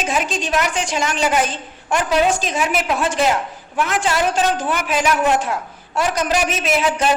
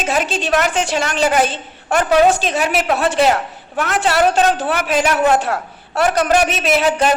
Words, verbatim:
घर की दीवार से छलांग लगाई और पड़ोस के घर में पहुंच गया। वहां चारों तरफ धुआं फैला हुआ था और कमरा भी बेहद गर्म